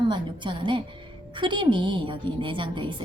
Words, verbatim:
삼만 육천 원에 크림이 여기 내장되어 있어요.